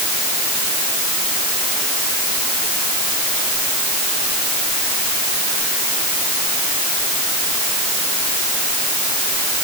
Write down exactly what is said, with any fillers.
(no speech)